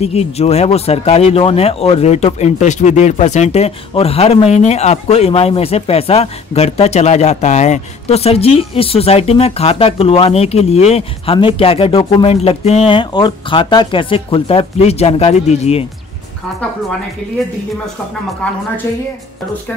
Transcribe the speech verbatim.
कि जो है वो सरकारी लोन है और रेट ऑफ इंटरेस्ट भी डेढ़ परसेंट है और हर महीने आपको ईएमआई में से पैसा घटता चला जाता है। तो सर जी इस सोसाइटी में खाता खुलवाने के लिए हमें क्या क्या डॉक्यूमेंट लगते हैं और खाता कैसे खुलता है, प्लीज़ जानकारी दीजिए। खाता खुलवाने के लिए दिल्ली में उसका अपना मकान होना चाहिए और उसके